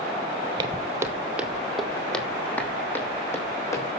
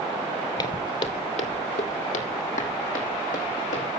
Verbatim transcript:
(no speech)